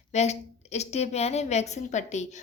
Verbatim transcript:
Wax step यानी vaccine पट्टी।